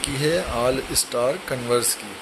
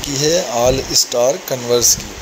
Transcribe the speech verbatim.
की है all star converse की।